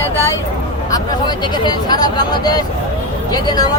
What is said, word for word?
আপনারা সবাই দেখেছেন সারা বাংলাদেশ যেদিন আমার